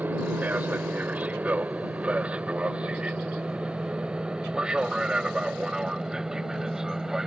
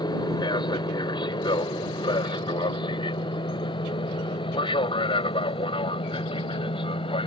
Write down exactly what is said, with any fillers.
Fasten your seatbelt vest while seated. We're showing right at about one hour and fifty minutes of flight.